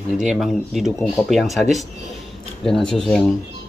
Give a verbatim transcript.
Jadi emang didukung kopi yang sadis dengan susu yang